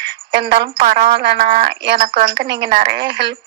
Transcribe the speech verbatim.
இருந்தாலும் பரவாயில்ல, நான் எனக்கு வந்து நீங்க நிறைய ஹெல்ப்